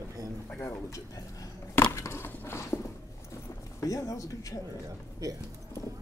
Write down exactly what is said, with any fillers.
A pen. I got a legit pen. But yeah, that was a good chat. Yeah. Yeah.